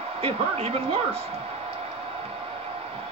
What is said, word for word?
It hurt even worse.